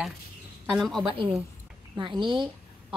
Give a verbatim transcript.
Tanam obat ini. Nah, ini